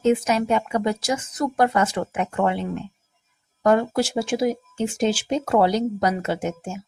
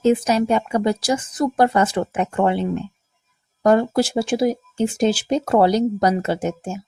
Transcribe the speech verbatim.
इस टाइम पे आपका बच्चा सुपर फास्ट होता है क्रॉलिंग में, और कुछ बच्चे तो इस स्टेज पे क्रॉलिंग बंद कर देते हैं।